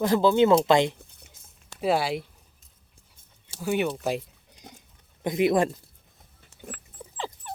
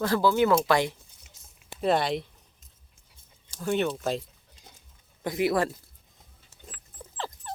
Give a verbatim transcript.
บ่มีมองไปคืออะไรบ่มีมองไปบางทีอ้วน